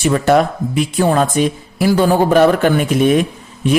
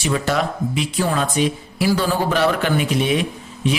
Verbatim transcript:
सी बट्टा B Q होना चाहिए। इन दोनों को बराबर करने के लिए ये